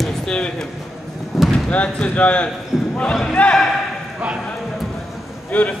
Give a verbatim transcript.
Stay with him. That's it, Ryan. Beautiful.